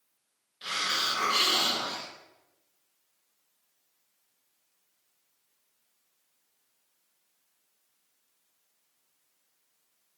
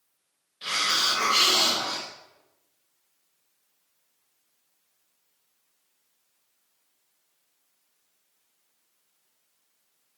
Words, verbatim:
(no speech)